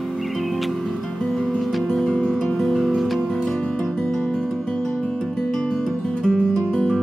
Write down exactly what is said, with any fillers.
(no speech)